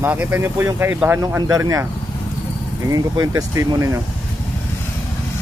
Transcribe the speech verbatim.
Makita nyo po yung kaibahan ng andar niya. Hingin ko po yung testimony nyo.